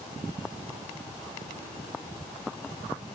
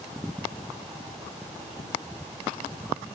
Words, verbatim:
(no speech)